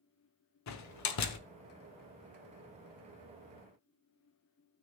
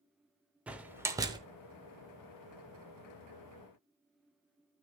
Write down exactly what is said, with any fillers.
(no speech)